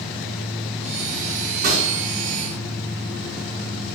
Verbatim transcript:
(no speech)